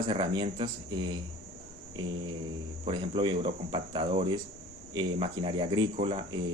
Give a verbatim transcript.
herramientas, eh, eh, por ejemplo, biocompactadores, eh, maquinaria agrícola, eh,